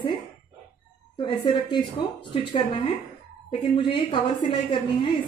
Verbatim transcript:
ऐसे तो ऐसे रख के इसको स्टिच करना है, लेकिन मुझे ये कवर सिलाई करनी है।